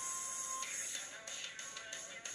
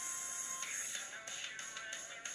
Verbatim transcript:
(no speech)